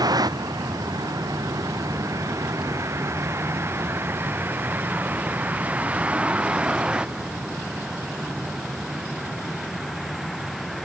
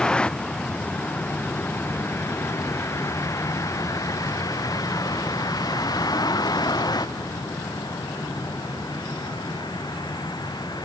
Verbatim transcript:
(no speech)